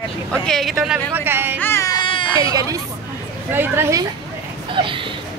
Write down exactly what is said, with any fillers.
Oke, kita nak makan. Hai. Okay, gadis. Lagi terakhir.